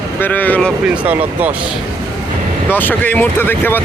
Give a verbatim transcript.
বের হয়ে গেল প্রিন্স আওলাদ দশ। দর্শক এই মুহূর্তে দেখতে পাচ্ছি